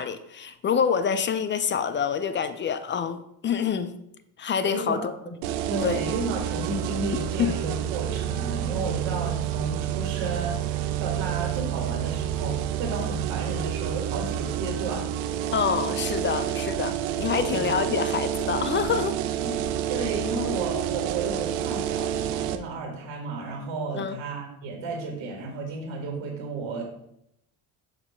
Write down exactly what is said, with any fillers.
里。如果我再生一个小的，我就感觉哦，咳咳还得好多。对，因为我曾经经历这样一个过程，因为我知道从出生到他正好玩的时候，再到很烦人的时候，有好几个阶段。哦，是的，是的，你还挺了解孩子的。对，因为我我我有个发小，生了二胎嘛，然后他也在这边，然后经常就会跟我